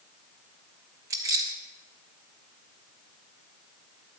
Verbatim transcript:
(no speech)